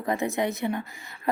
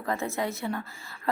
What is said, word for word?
ঢোকাতে চাইছে না।